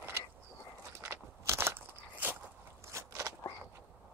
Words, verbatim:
(no speech)